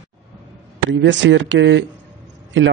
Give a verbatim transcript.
previous year के